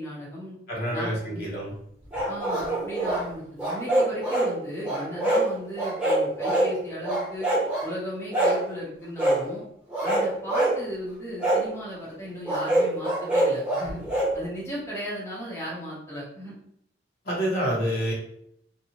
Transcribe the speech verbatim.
நாடகம். கர்நாடக நான் சங்கீதம். ஆ அப்படின்னு ஆரம்பிச்சது. இன்னைக்கு வரைக்கும் வந்து என்னதான் வந்து இப்போ கைபேசி அளவுக்கு உலகமே கைக்குள்ள இருக்குன்னாலும், அந்த பாட்டு வந்து சினிமால வரத இன்னும் யாருமே மாத்தவே இல்ல. அது நிஜம் கிடையாதுனாலும் அத யாரும் மாத்தல. அதுதான் அது